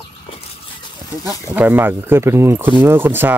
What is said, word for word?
ไปมากก็เคยเป็นคนเงื้อคนซา